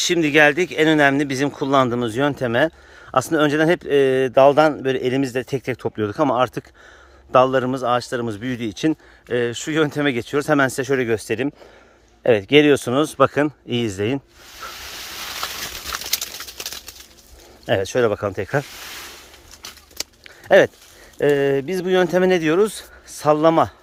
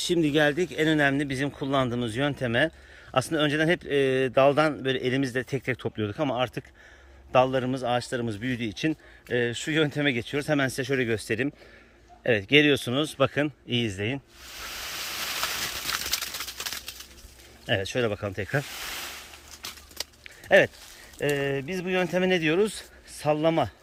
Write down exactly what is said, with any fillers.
Şimdi geldik en önemli bizim kullandığımız yönteme. Aslında önceden hep e, daldan böyle elimizle tek tek topluyorduk ama artık dallarımız, ağaçlarımız büyüdüğü için e, şu yönteme geçiyoruz. Hemen size şöyle göstereyim. Evet, geliyorsunuz. Bakın, iyi izleyin. Evet, şöyle bakalım tekrar. Evet, e, biz bu yönteme ne diyoruz? Sallama